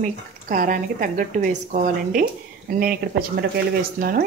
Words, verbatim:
మీ కారానికి తగ్గట్టు వేసుకోవాలండి. నేను ఇక్కడ పచ్చిమిరపకాయలు వేస్తున్నాను.